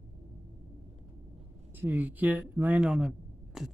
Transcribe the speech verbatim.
to get land on a